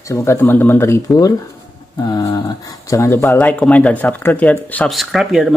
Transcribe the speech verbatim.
Semoga teman-teman terhibur. Uh, jangan lupa like, komen, dan subscribe ya, subscribe ya teman-teman.